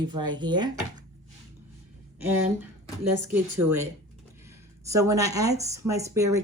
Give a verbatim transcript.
right here, and let's get to it. So when I asked my spirit